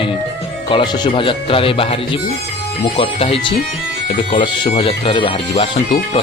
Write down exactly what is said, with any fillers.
कलश शोभा यात्रा रे बाहरी जीवु मु कर्ता हिछि एबे कलश शोभा यात्रा रे बाहर जीवु आसंतु।